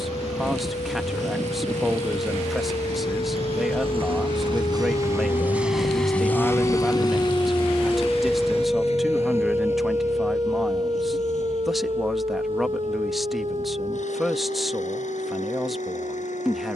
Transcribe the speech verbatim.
Past cataracts, boulders and precipices, they at last, with great labour, reached the island of Allumette, at a distance of two hundred twenty-five miles. Thus it was that Robert Louis Stevenson first saw Fanny Osborne.